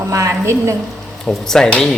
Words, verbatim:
ประมาณนิดนึงผมใส่ไม่อีก